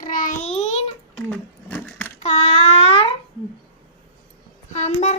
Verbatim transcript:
train, car, hamburger.